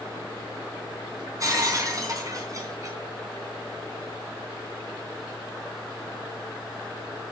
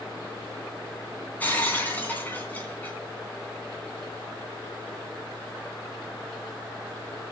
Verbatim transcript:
(no speech)